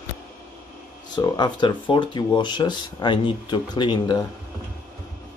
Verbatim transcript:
So after forty washes I need to clean the